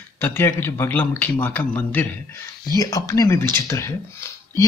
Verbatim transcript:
दतिया के जो बगलामुखी माँ का मंदिर है, ये अपने में विचित्र है।